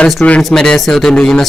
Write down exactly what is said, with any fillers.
students मेरे ऐसे होते हैं इंडिविजुअल